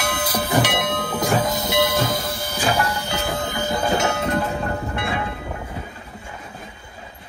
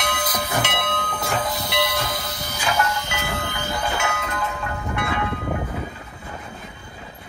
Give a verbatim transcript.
(no speech)